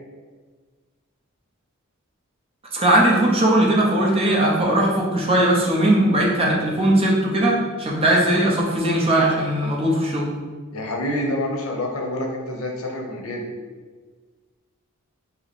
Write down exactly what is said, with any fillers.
بس كان عندي تليفون شغل كده، فقلت ايه اروح افك شويه بس يومين، وبعدت عن التليفون سيبته كده عشان كنت عايز ايه اصفي ذهني شويه عشان مضغوط في الشغل. يا حبيبي ده ملوش علاقة، انا بقولك انت ازاي تسافر من غيري.